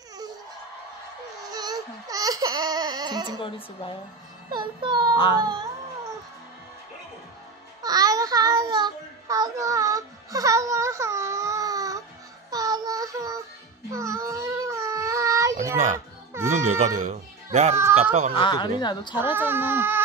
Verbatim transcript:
징징거리지 마요. 아. 하고 하고 하고 하고 하고. 아리나, 눈은 왜 가려요? 내가 아빠가 그런 것도. 아, 아리나 너 잘하잖아.